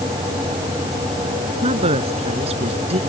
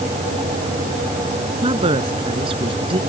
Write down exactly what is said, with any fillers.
My birthplace was